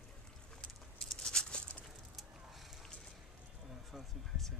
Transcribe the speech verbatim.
فاطمة حسن